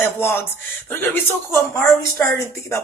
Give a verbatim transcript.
vlogs. They're going to be so cool. I'm already starting thinking about